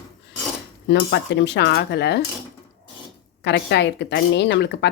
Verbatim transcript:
இன்னும் பத்து நிமிஷம் ஆகலை, கரெக்டாக இருக்குது தண்ணி நம்மளுக்கு.